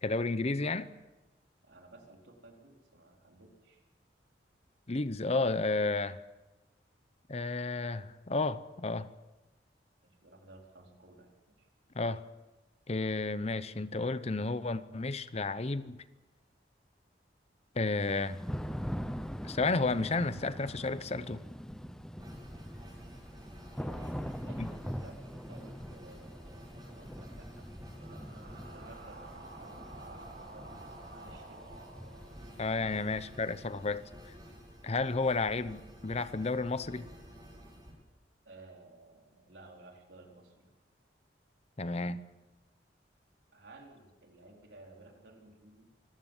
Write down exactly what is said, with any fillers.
كدوري انجليزي يعني. انا بسأل توب فايف ليجز ما عندهمش. ليجز اه اه اه اه, آه. مش بيلعب دوري خمسة كبرى يعني. ماشي. آه. إيه ماشي، انت قلت ان هو مش لعيب. آه. ثواني، هو مش انا اللي سألت نفس السؤال اللي أنت سألته؟ اه يعني ماشي، فرق ثقافات. هل هو لعيب بيلعب في الدوري المصري؟ آه لا، ما بيلعبش في الدوري المصري. تمام. هل اللعيب بتاعي ده بيلعب في الدوري الانجليزي؟